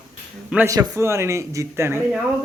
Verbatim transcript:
നമ്മളെ ഷെഫ് പറയുന്നത് ജിത്താണ്.